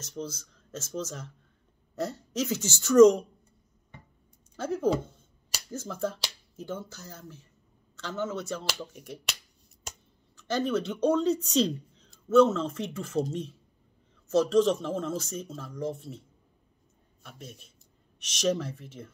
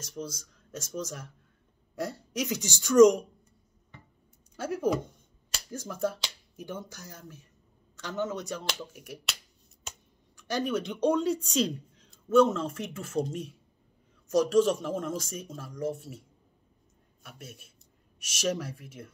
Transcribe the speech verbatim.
expose expose her. Eh? If it is true, my people, this matter, you don't tire me. I don't know what you want to talk again. Anyway, the only thing we una fit do for me, for those of now una no say una love me, I beg, share my video.